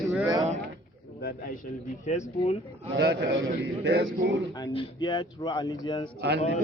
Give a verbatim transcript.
swear that I shall be faithful, that I shall be faithful, and bear true allegiance to all